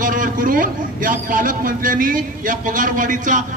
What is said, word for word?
करून या पालकमंत्र्यांनी या पगारवाढीचा